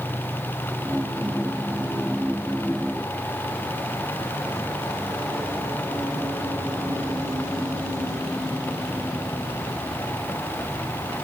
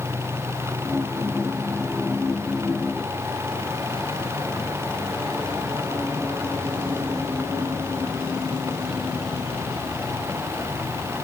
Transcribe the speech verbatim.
(no speech)